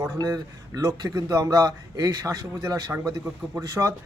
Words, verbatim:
গঠনের লক্ষ্যে কিন্তু আমরা এই শাসক উপজেলা সাংবাদিক ঐক্য পরিষদ